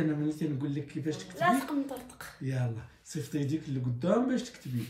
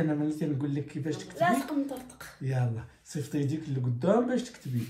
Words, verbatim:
انا ملي تنقول لك كيفاش تكتبي لاصق مطرطق. يلا صيفطي يديك لقدام باش تكتبي.